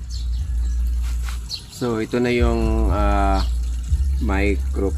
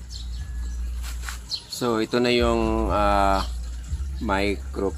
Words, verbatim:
So ito na yung uh, micro